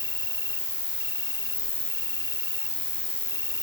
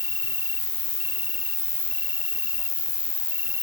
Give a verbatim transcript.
(no speech)